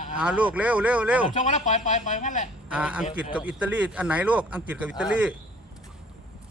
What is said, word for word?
อ่าลูกเร็วเร็วเร็วชงแล้วปล่อยปล่อยปล่อยนั่นแหละอ่าอังกฤษกับอิตาลีอันไหนลูกอังกฤษกับอิตาลี